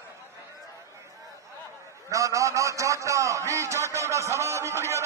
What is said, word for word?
No, no, no, Chota. We Chota, the Sabah,